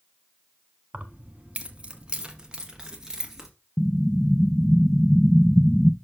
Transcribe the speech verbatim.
(no speech)